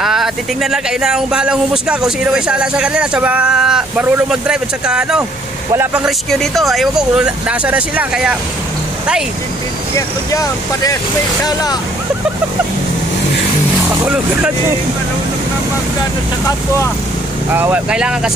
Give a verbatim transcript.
Uh, titignan lang kayo na ang bahalang humusga kung sino ay sala sa kanila sa mga marunong mag-drive at saka ano, wala pang rescue dito. Ayaw ko kung nasa na sila kaya tay! Tiyak ko dyan, parehas may sala. Pakulugan mo. Marunong na mag-ano sa kapwa. Uh, kailangan kasi